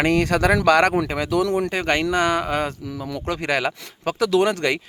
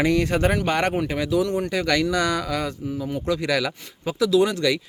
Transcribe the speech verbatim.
आणि साधारण बारा गुंठे म्हणजे दोन गुंठे गाईंना मोकळं फिरायला, फक्त दोनच गाई.